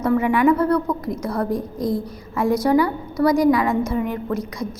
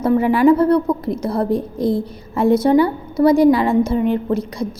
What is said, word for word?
তোমরা নানাভাবে উপকৃত হবে। এই আলোচনা তোমাদের নানান ধরনের পরীক্ষার